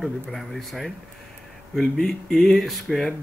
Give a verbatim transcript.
to the primary side will be a square